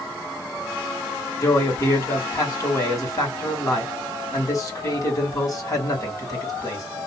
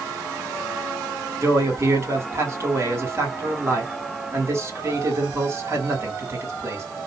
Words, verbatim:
Joy appeared to have passed away as a factor of life, and this creative impulse had nothing to take its place.